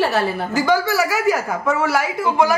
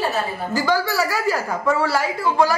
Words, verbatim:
लगा लेना, दीवार पे लगा दिया था पर वो लाइट वो बोला